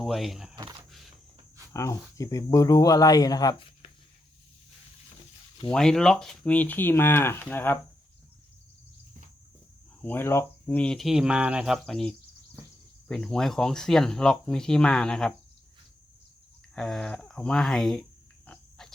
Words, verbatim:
ด้วยนะครับเอาที่ไปดูอะไรนะครับหวยล็อกมีที่มานะครับหวยล็อกมีที่มานะครับอันนี้เป็นหวยของเซียนล็อกมีที่มานะครับเอ่อเอามาให้